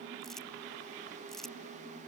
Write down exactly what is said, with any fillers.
(no speech)